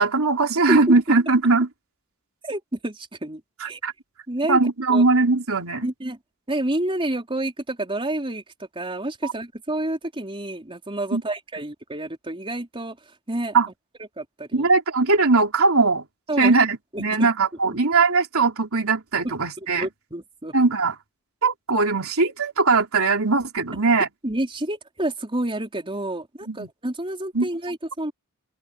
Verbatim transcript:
頭おかしいなみたいな、なんか確かに。なん感じでかこ思われますよね。う、ね、なんかみんなで旅行行くとかドライブ行くとか、もしかしたらなんかそういう時になぞなぞ大会とかやると意外とね、あ、面白かったり。意外と受けるのかもしれそうないですね。なんかこう、意外な人が得意だったりとかして、そうそう。なんか、結構でもしりとりとかだったらやりますけどね。ね、しりとりはすごいやるけど、なんかなぞなぞって意外とそん